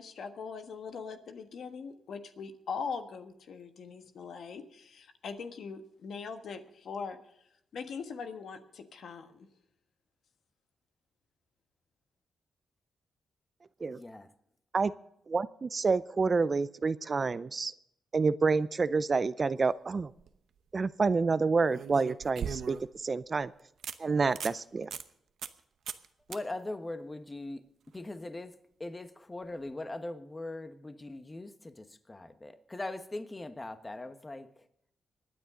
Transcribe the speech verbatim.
struggle was a little at the beginning, which we all go through, Denise Millay. I think you nailed it for making somebody want to come. Thank you. Yes. I once you say quarterly three times and your brain triggers that, you got to go, oh, got to find another word while you're trying to speak at the same time. And that messed me up. What other word would you, because it is it is quarterly, what other word would you use to describe it? Because I was thinking about that. I was like,